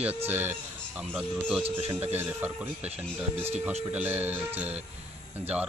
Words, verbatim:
হচ্ছে আমরা দ্রুত হচ্ছে পেশেন্টটাকে রেফার করি। পেশেন্ট ডিস্ট্রিক্ট হসপিটালে হচ্ছে যাওয়ার